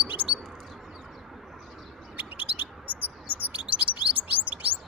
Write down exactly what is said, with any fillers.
(no speech)